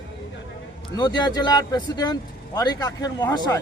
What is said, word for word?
নদিয়া জেলার president Warrick আখের মহাশয়